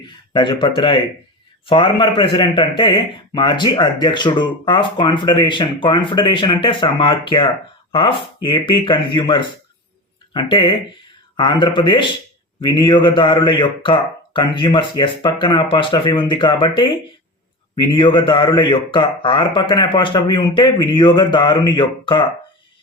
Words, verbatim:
Lajpat Roy. Former president అంటే మాజీ అధ్యక్షుడు ఆఫ్ కాన్ఫెడరేషన్. కాన్ఫెడరేషన్ అంటే సమాఖ్య ఆఫ్ ఏపీ కన్జ్యూమర్స్ అంటే ఆంధ్రప్రదేశ్ వినియోగదారుల యొక్క కన్జ్యూమర్స్. ఎస్ పక్కన అపాస్ట్రఫీ ఉంది కాబట్టి వినియోగదారుల యొక్క. ఆర్ పక్కన అపాస్ట్రఫీ ఉంటే వినియోగదారుని యొక్క.